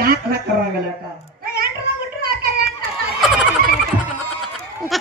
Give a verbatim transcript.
Nak nak kerang galata.